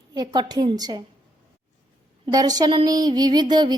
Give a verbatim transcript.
એ કઠિન છે. દર્શનની વિવિધ